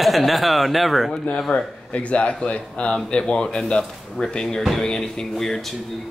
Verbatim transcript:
No, never. It would never. Exactly. Um, it won't end up ripping or doing anything weird to the